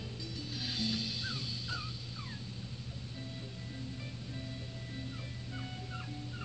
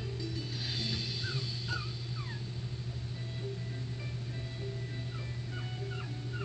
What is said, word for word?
(no speech)